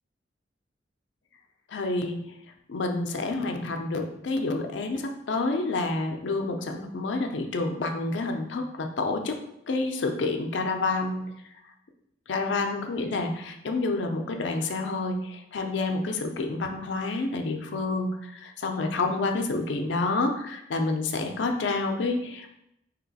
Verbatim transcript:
Thì mình sẽ hoàn thành được cái dự án sắp tới là đưa một sản phẩm mới ra thị trường bằng cái hình thức là tổ chức cái sự kiện Caravan. Caravan có nghĩa là giống như là một cái đoàn xe hơi tham gia một cái sự kiện văn hóa tại địa phương, xong rồi thông qua cái sự kiện đó là mình sẽ có trao cái